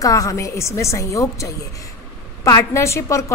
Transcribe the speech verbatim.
का हमें इसमें सहयोग चाहिए। पार्टनरशिप और